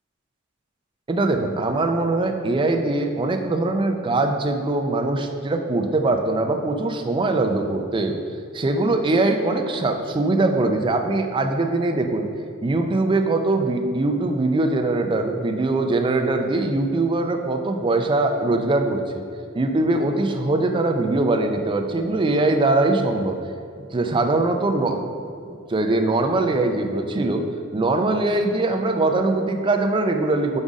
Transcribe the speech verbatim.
এটা দেখুন, আমার মনে হয় এআই দিয়ে অনেক ধরনের কাজ যেগুলো মানুষ যেটা করতে পারতো না বা প্রচুর সময় লাগতো করতে, সেগুলো এআই অনেক সা- সুবিধা করে দিয়েছে। আপনি আজকের দিনেই দেখুন, ইউটিউবে কত V- YouTube video generator video generator দিয়ে ইউটিউবাররা কত পয়সা রোজগার করছে। ইউটিউবে অতি সহজে তারা ভিডিও বানিয়ে নিতে পারছে, এগুলো এআই দ্বারাই সম্ভব। যে সাধারণত ন- যে নর্মাল এআই যেগুলো ছিল, নর্মাল এআই দিয়ে আমরা গতানুগতিক কাজ আমরা রেগুলারলি